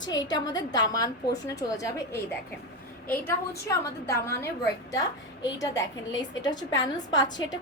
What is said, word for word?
এটা আমাদের দামান পোর্শনে চলে যাবে। এই দেখেন এইটা হচ্ছে আমাদের দামানের ওয়ার্কটা, এইটা দেখেন লেস, এটা হচ্ছে প্যানেলস পাচ্ছে, এটা